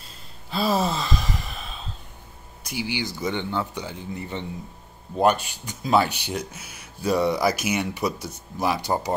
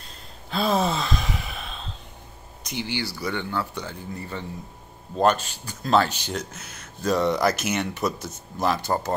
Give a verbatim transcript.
T V is good enough that I didn't even watch my shit. The I can put the laptop on.